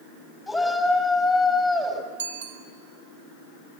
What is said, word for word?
(no speech)